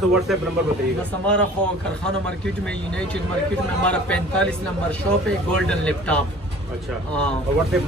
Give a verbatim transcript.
तो WhatsApp number बताइए। बस हमारा कारखाना मार्केट में, यूनाइटेड मार्केट में हमारा पैंतालीस नंबर शॉप है, गोल्डन लैपटॉप। अच्छा, हाँ। और व्हाट्सएप